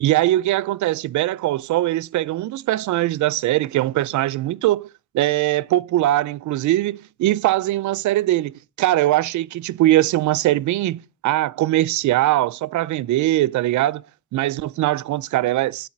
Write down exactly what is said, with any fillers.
E aí o que acontece? Better Call Saul, eles pegam um dos personagens da série, que é um personagem muito é, popular, inclusive, e fazem uma série dele. Cara, eu achei que tipo, ia ser uma série bem ah, comercial, só pra vender, tá ligado? Mas no final de contas, cara, ela é